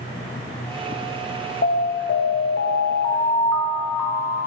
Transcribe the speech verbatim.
(no speech)